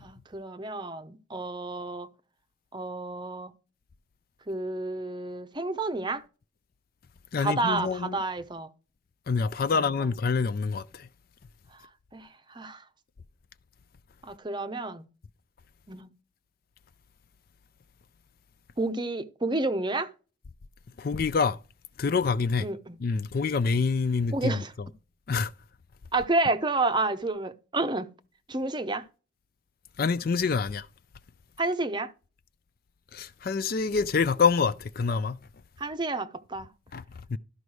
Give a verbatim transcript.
아, 그러면, 어, 어, 그, 생선이야? 아니, 바다, 생선, 바다에서. 아니야, 바다랑은 관련이 없는 것 같아. 에, 아, 아, 그러면, 음, 고기, 고기 종류야? 고기가 들어가긴 해. 응, 응. 음, 고기가 메인인 고기가, 느낌이 있어. 아, 그래. 그러면, 아, 그러면, 중식이야? 아니, 중식은 아니야. 한식이야? 한식에 제일 가까운 것 같아, 그나마. 한식에 가깝다.